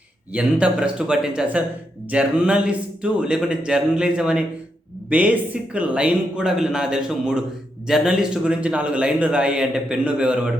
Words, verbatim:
ఎంత భ్రష్టు పట్టించారు సార్. జర్నలిస్టు లేకుంటే జర్నలిజం అనే బేసిక్ లైన్ కూడా వీళ్ళు నాకు తెలుసు మూడు జర్నలిస్టు గురించి నాలుగు లైన్లు రాయి అంటే పెన్ను బెవరవాడు